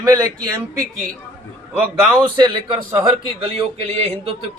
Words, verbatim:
MLA की MP की वो गांव से लेकर शहर की गलियों के लिए हिंदुत्व